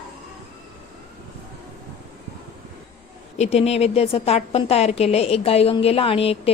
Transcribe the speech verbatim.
इथे नैवेद्याचं ताट पण तयार केलंय, एक गायगंगेला आणि एक